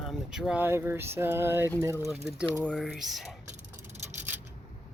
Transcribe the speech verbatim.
On the driver's side, middle of the doors.